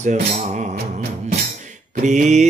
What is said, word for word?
समां